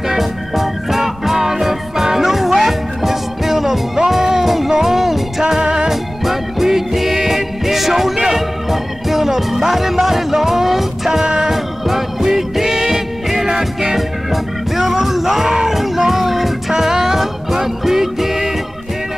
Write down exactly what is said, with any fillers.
You know what? It's been a long, long time. But we did get sure enough, been a mighty, mighty long time. But we did it again. Been a long, long time. But we did.